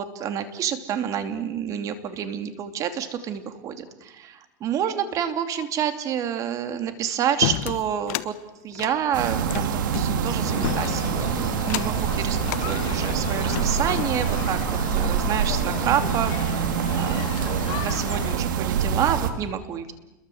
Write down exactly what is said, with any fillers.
Вот она пишет, там она, н- у нее по времени не получается, что-то не выходит. Можно прям в общем чате э, написать, что вот я там, допустим, тоже занялась, не могу перестроить уже свое расписание, вот так вот, э, знаешь, с нахрапа, э, на сегодня уже были дела, вот не могу и